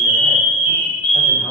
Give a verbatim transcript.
(no speech)